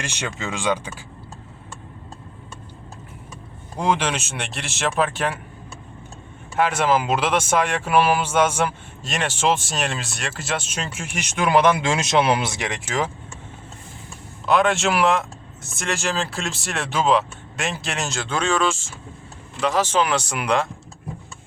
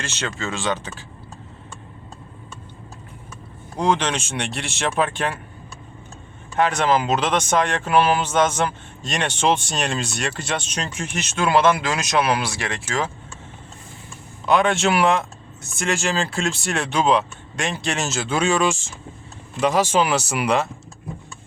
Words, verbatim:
giriş yapıyoruz artık. U dönüşünde giriş yaparken her zaman burada da sağa yakın olmamız lazım. Yine sol sinyalimizi yakacağız çünkü hiç durmadan dönüş almamız gerekiyor. Aracımla sileceğimin klipsiyle duba denk gelince duruyoruz. Daha sonrasında